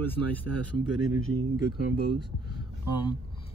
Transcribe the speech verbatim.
It's nice to have some good energy and good combos. Um,